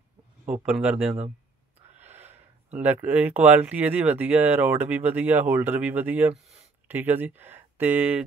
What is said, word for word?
Open ਕਰਦਿਆਂ ਦਾ। ਲੈਕ ਇਹ quality ਇਹਦੀ ਵਧੀਆ, ਰੋਡ ਵੀ ਵਧੀਆ, ਹੋਲਡਰ ਵੀ ਵਧੀਆ, ਠੀਕ ਆ ਜੀ। ਅਤੇ